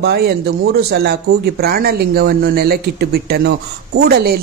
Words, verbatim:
ಬಾ ಎಂದು ಮೂರು ಸಲ ಕೂಗಿ ಪ್ರಾಣಲಿಂಗವನ್ನು ನೆಲಕ್ಕಿಟ್ಟು ಬಿಟ್ಟನು. ಕೂಡಲೇ